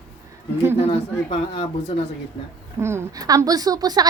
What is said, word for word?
Hindi na nasa, ipaabot sa nasa gitna. Hmm. Ang bunso po sa